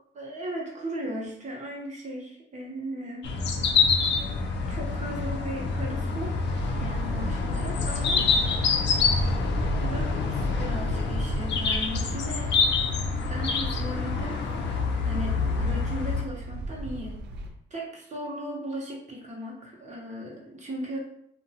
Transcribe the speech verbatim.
Evet, kuruyor işte aynı şey. Ee, çok fazla bir parası yok yani şimdi ama rahat birazcık işi. Vermesine bence zorunda. Hani üretimde çalışmaktan iyi. Tek zorluğu bulaşık yıkamak. Ee, çünkü